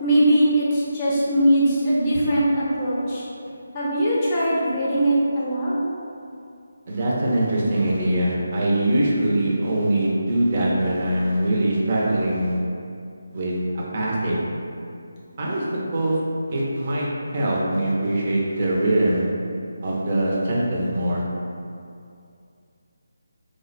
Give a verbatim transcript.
Maybe it just needs a different approach. Have you tried reading it aloud? That's an interesting idea. I usually only do that when I'm really struggling with a passage. I suppose it might help me appreciate the rhythm of the sentence more.